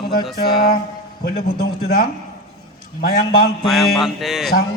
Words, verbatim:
Mudacha, Pulya Budong Tidang, Mayang Bante, Mayang Bante.